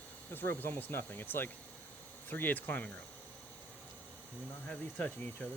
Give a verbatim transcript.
This rope is almost nothing. It's like three eighths climbing rope. Do not have these touching each other.